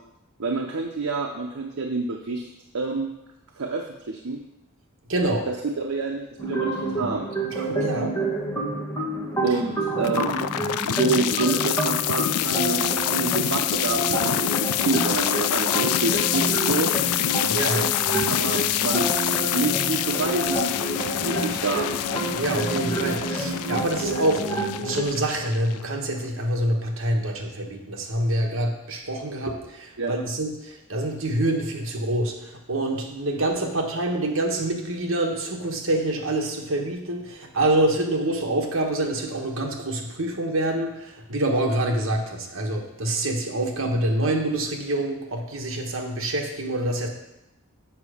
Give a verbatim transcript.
Weil man könnte ja, man könnte ja den Bericht ähm, veröffentlichen. Genau. Das wird aber ja nicht, das wird aber nicht getan. Ja. Und ähm, so, so ist das diese Masse da ja. Nicht die Beweise, ja, ja, aber das ist auch so eine Sache, ne? Du kannst jetzt nicht einfach so eine Partei in Deutschland verbieten. Das haben wir ja gerade besprochen gehabt, ja. Weil das sind, da sind die Hürden viel zu groß. Und eine ganze Partei mit den ganzen Mitgliedern zukunftstechnisch alles zu verbieten, also das wird eine große Aufgabe sein, das wird auch eine ganz große Prüfung werden, wie du aber auch gerade gesagt hast. Also das ist jetzt die Aufgabe der neuen Bundesregierung, ob die sich jetzt damit beschäftigen oder das jetzt